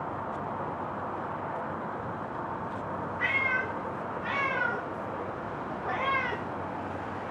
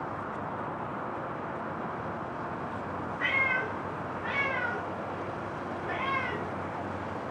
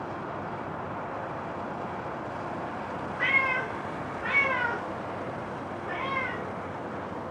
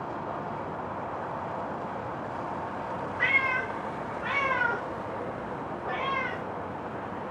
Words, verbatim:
(no speech)